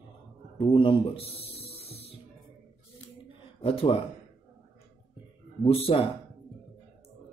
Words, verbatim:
two numbers अथवा गुस्सा